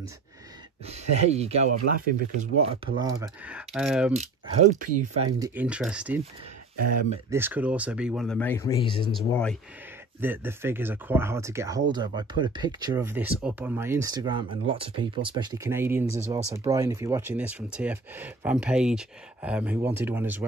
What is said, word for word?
There you go. I'm laughing because what a palaver. Um, hope you found it interesting. Um, this could also be one of the main reasons why the, the figures are quite hard to get hold of. I put a picture of this up on my Instagram, and lots of people, especially Canadians as well. So Brian, if you're watching this from T F fan page, um, who wanted one as well,